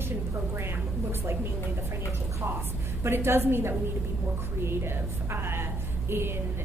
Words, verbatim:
program looks like mainly the financial cost, but it does mean that we need to be more creative uh, in